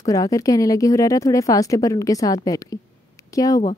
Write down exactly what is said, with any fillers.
मुस्कुरा कर कहने लगे। हुरैरा थोड़े फासले पर उनके साथ बैठ गई। क्या हुआ?